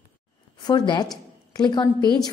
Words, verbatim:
For that, click on page